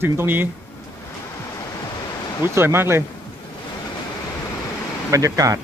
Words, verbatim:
ถึงตรงนี้อุ้ยสวยมากเลยบรรยากาศ